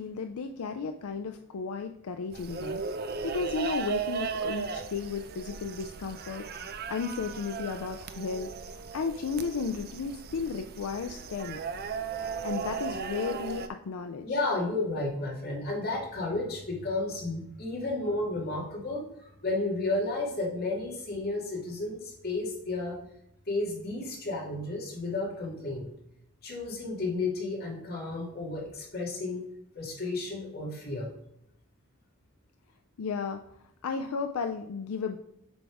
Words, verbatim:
feel that they carry a kind of quiet courage in them. Because you know, waking up each day with physical discomfort, uncertainty about health, and changes in routine still requires strength, and that is rarely acknowledged. Yeah, you're right, my friend. And that courage becomes even more remarkable when you realize that many senior citizens face their face these challenges without complaint, choosing dignity and calm over expressing frustration or fear. Yeah, I hope I'll give a